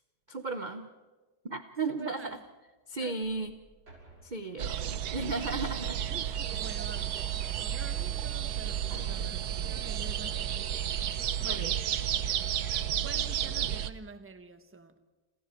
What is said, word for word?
Superman. Superman. Sí, sí, obvio. Bueno, dale, te toca una a mí, yo te lo puse a ver. Déjame ver las que tengo. Ok. ¿Cuál villano te pone más nervioso?